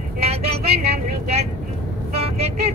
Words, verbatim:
ನಗವನ ಮೃಗ